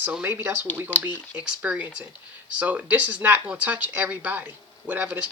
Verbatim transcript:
So maybe that's what we're going to be experiencing. So this is not going to touch everybody, whatever this